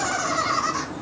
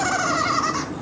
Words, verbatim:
(no speech)